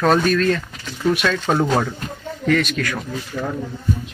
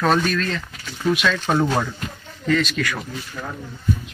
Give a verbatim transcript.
Shawl दी हुई है, to side pallu border. ये इसकी शॉल।